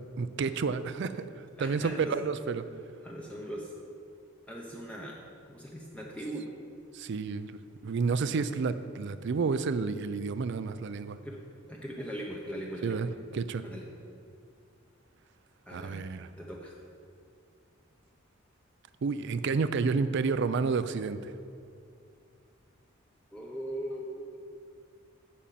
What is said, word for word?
en quechua. También son peruanos, pero Han de ser los. Ha de ser una. ¿Cómo se le dice? Una tribu. sí. Y no sé si es la, la tribu o es el, el idioma nada más, la lengua. Creo, creo que es la lengua, la lengua. Sí, ¿verdad? Quechua. Ándale. A A ver, ver. te toca. Uy, ¿en qué año cayó el Imperio Romano de Occidente? Oh,